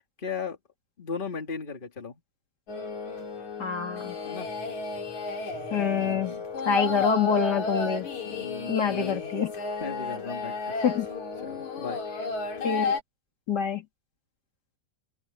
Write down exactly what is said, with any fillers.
क्या दोनों मेंटेन करके चलो। हाँ। है ना? हम्म ट्राई करो अब बोलना तुम भी, मैं भी करती हूँ। मैं भी कर रहा हूँ प्रैक्टिस। चलो बाय। बाय।